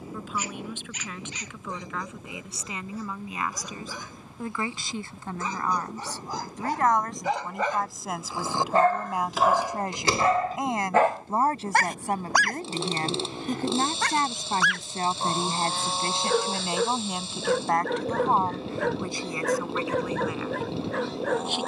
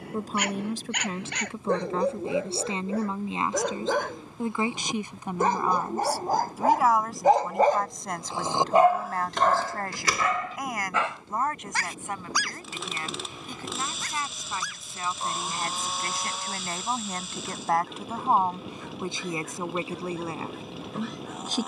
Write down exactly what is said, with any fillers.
where Pauline was preparing to take a photograph of Ada standing among the asters, with a great sheaf of them in her arms. Three dollars and twenty-five cents was the total amount of his treasure, and, large as that sum appeared to him, he could not satisfy himself that he had sufficient to enable him to get back to the home which he had so wickedly left. She